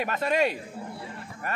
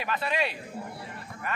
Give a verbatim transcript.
Basar eh.